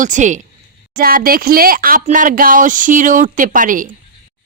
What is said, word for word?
বলছে, যা দেখলে আপনার গাও শিউরে উঠতে পারে।